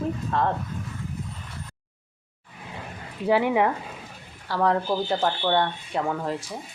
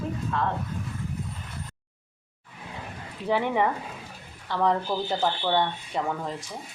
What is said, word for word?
হাত। জানি না আমার কবিতা পাঠ করা কেমন হয়েছে।